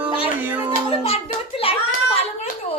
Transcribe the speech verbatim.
you.